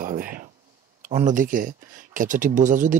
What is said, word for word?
হবে। অন্যদিকে ক্যাপচারটি বোঝা যদি